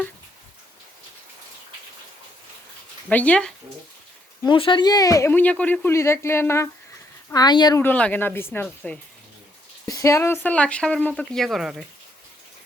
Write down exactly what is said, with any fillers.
ভাইয়া মশারিয়ে এমুইয়া করে খুলি রাখলে না আই আর উড়ো লাগে না বিছনাতে শেয়ার হচ্ছে লাকসাবের মতো কিয়া করা রে